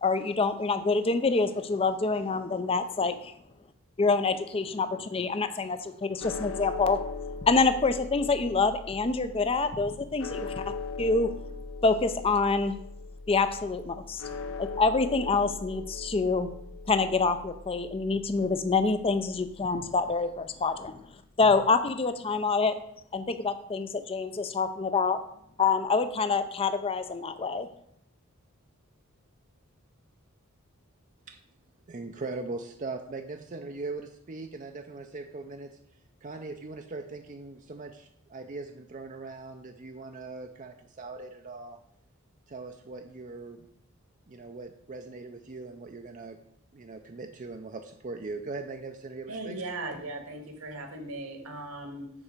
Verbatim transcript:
or you don't, you're not good at doing videos, but you love doing them, then that's like your own education opportunity. I'm not saying that's your case, just an example. And then of course, the things that you love and you're good at, those are the things that you have to focus on the absolute most. Like everything else needs to kind of get off your plate, and you need to move as many things as you can to that very first quadrant. So after you do a time audit and think about the things that James is talking about, um, I would kind of categorize them that way. Incredible stuff. Magnificent. Are you able to speak? And I definitely want to save a couple minutes. Connie, if you want to start thinking, so much ideas have been thrown around, if you want to kind of consolidate it all, tell us what you're, you know, what resonated with you and what you're going to, you know, commit to, and we'll help support you. Go ahead, Magnificent. Are you able to speak? Yeah, yeah. Thank you for having me. Um,